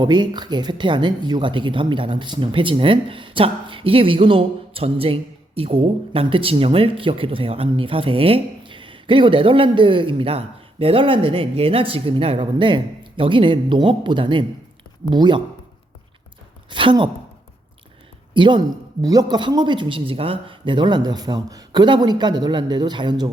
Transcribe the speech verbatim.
법이 크게 쇠퇴하는 이유가 되기도 합니다. 낭트칙령 폐지는. 자, 이게 위그노 전쟁이고 낭트칙령을 기억해두세요. 앙리 사 세에. 그리고 네덜란드입니다. 네덜란드는 예나 지금이나 여러분들 여기는 농업보다는 무역, 상업 이런 무역과 상업의 중심지가 네덜란드였어요. 그러다 보니까 네덜란드도 자연적으로